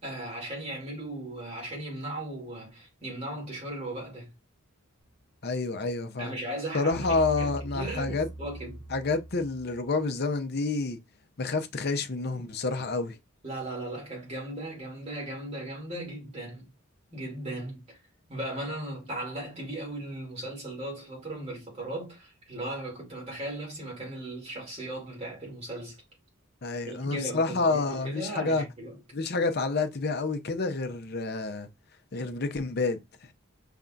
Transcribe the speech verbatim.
آه، عشان يعملوا عشان يمنعوا يمنعوا انتشار الوباء ده. ايوه ايوه انا فاهم. مش عايز احرق صراحة لك حاجات انا كتيرة بس حاجات هو كده. حاجات الرجوع بالزمن دي بخاف تخيش منهم بصراحة قوي. لا لا لا لا، كانت جامدة جامدة جامدة جامدة جدا جدا. بأمانة أنا اتعلقت بيه أوي المسلسل دوت في فترة من الفترات، اللي هو كنت بتخيل نفسي مكان الشخصيات بتاعت المسلسل. ايوه انا كده بصراحة بتفكير مفيش وكده حاجة هيعجبك. مفيش حاجة اتعلقت بيها قوي كده غير آه، غير بريكنج باد.